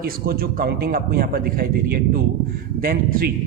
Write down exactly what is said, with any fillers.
इसको जो काउंटिंग आपको यहाँ पर दिखाई दे रही है टू, देन थ्री,